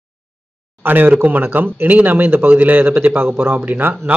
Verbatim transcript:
அனைவருக்கும் வணக்கம். இன்னைக்கு நாம இந்த பகுதியில் எதை பற்றி பார்க்க போகிறோம் அப்படின்னா